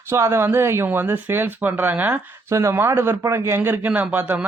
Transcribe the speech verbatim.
So அதை வந்து இவங்க வந்து சேல்ஸ் பண்ணுறாங்க. ஸோ இந்த மாடு விற்பனைக்கு எங்கே இருக்குன்னு நம்ம பார்த்தோம்னா